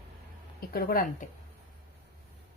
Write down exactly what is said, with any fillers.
ఇక్కడ కూడా అంతే.